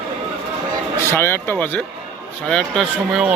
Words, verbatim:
সাড়ে আটটা বাজে, সাড়ে আটটার সময়ও